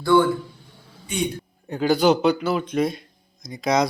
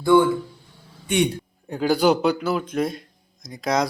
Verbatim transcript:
दोन तीन. इकडे झोपत न उठलोय आणि काय